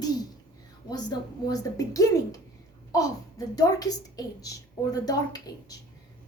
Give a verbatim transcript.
D was the was the beginning of the darkest age or the dark age.